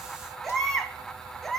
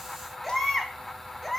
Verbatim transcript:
(no speech)